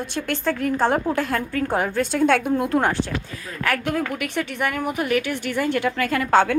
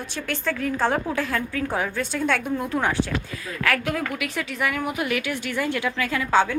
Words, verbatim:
হচ্ছে পেস্তা green colour, পুরোটা হ্যান্ড প্রিন্ট করা। ড্রেসটা কিন্তু একদম নতুন আসছে, একদমই বুটিক্সের ডিজাইনের মতো লেটেস্ট ডিজাইন যেটা আপনারা এখানে পাবেন।